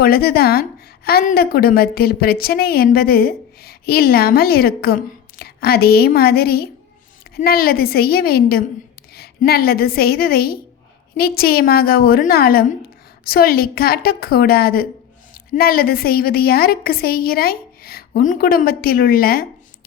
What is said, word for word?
பொழுதுதான் அந்த குடும்பத்தில் பிரச்சனை என்பது இல்லாமல் இருக்கும். அதே மாதிரி நல்லது செய்ய வேண்டும். நல்லது செய்ததை நிச்சயமாக ஒரு நாளும் சொல்லி காட்டக்கூடாது. நல்லது செய்வது யாருக்கு செய்கிறாய்? உன் குடும்பத்தில் உள்ள